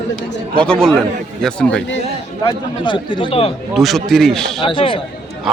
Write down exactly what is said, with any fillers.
কত বললেন ইয়াসিন ভাই? দুশো তিরিশ।